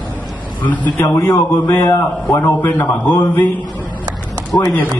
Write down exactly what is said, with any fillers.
Msichagulie wagombea wanaopenda magomvi, wenye